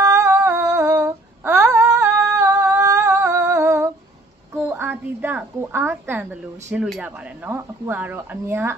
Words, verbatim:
ကိုအာတိတကိုအာတန်တယ်လို့ရှင်းလို့ရပါတယ်เนาะအခုကတော့အများ